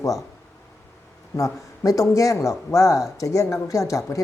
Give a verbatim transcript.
กว่านะไม่ต้องแย่งหรอกว่าจะแย่งนักท่องเที่ยวจากประเทศ